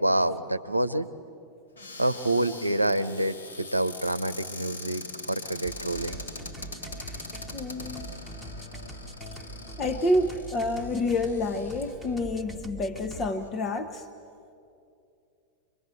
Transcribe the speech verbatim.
Wow, that was it? A whole era ended without dramatic music or credit rolling. I think uh, real life needs better soundtracks.